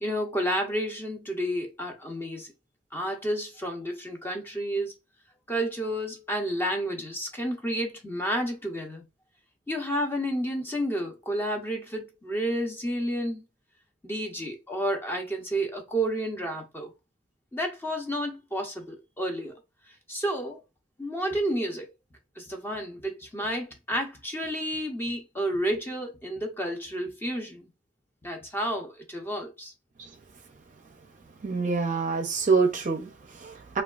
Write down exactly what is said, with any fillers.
You know, collaboration today are amazing. Artists from different countries, cultures, and languages can create magic together. You have an Indian singer collaborate with Brazilian D J, or I can say a Korean rapper. That was not possible earlier. So, modern music is the one which might actually be a richer in the cultural fusion. That's how it evolves. Yeah, so true.